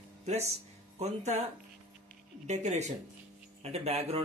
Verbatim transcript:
plus కొంత decoration అంటే background